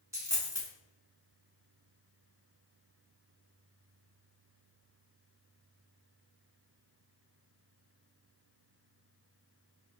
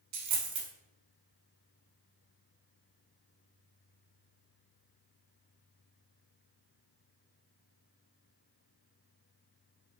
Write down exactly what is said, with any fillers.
(no speech)